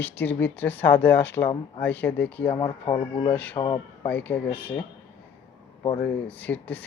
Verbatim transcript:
বৃষ্টির ভিতরে ছাদে আসলাম, আইসে দেখি আমার ফলগুলো সব পাইকে গেছে। পরে ছিটতে